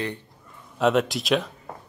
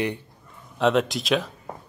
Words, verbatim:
other teacher